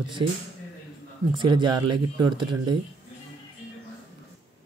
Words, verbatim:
മിക്സിയുടെ ജാറിലേക്ക് ഇട്ട് കൊടുത്തിട്ടുണ്ട്.